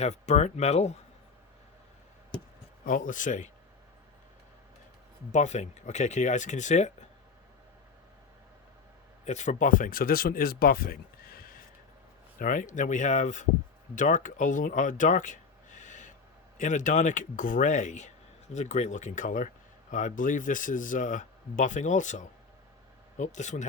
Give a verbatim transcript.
have burnt metal. Oh, let's see. Buffing. Okay, can you guys can you see it? It's for buffing. So this one is buffing. All right. Then we have dark uh, dark anodonic gray. This is a great looking color. Uh, I believe this is uh, buffing also. Oh, this one